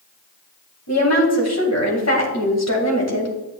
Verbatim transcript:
The amounts of sugar and fat used are limited.